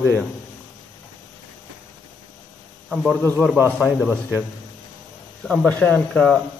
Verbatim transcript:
هەیە ئەم بەردە زۆر باسایی دەبەستێت ئەم بەشیان کە